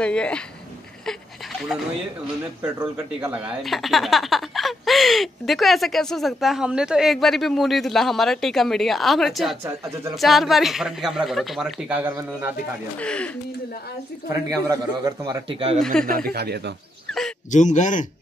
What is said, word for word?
है उन्होंने उन्होंने पेट्रोल का टीका लगाया। देखो ऐसा कैसे हो सकता है, हमने तो एक बारी भी मुंह नहीं धुला, हमारा टीका मिट गया। आपने अच्छा, अच्छा, अच्छा, चलो चार बारी फ्रंट कैमरा करो, तुम्हारा टीका अगर मैंने ना दिखा दिया तो फ्रंट कैमरा करो, अगर तुम्हारा टीका अगर मैंने ना दिखा दिया तो जूम कर।